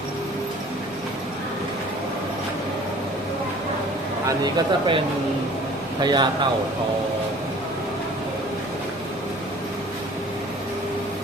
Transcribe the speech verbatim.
อันนี้ก็จะเป็นพญาเต่าทอง